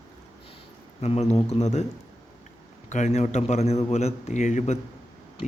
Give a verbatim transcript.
നമ്മൾ നോക്കുന്നത് കഴിഞ്ഞ വട്ടം പറഞ്ഞതുപോലെ എഴുപത്തി